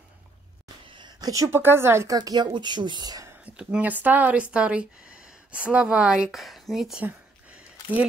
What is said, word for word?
Хочу показать, как я учусь. Тут у меня старый-старый словарик. Видите?